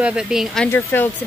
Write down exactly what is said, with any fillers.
of it being underfilled to